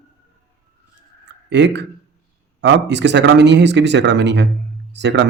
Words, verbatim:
एक, अब इसके सैकड़ा में नहीं है, इसके भी सैकड़ा में नहीं है, सैकड़ा